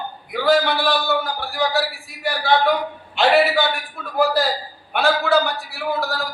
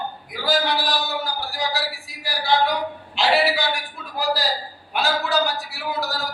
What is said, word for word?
ఇరవై మండలాల్లో ఉన్న ప్రతి ఒక్కరికి సీనియర్ కార్డు ఐడెంటిటీ కార్డు ఇచ్చుకుంటూ పోతే మనకు కూడా మంచి విలువ ఉంటుందని